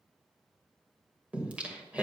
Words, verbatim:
(no speech)